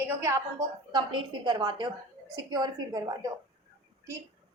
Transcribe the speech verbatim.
क्योंकि आप उनको कंप्लीट फील करवाते हो, सिक्योर फील करवाते हो। ठीक,